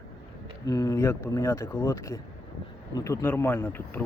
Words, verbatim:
Як поміняти колодки. Ну тут нормально, тут